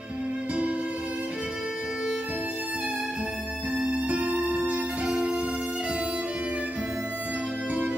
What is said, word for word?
(no speech)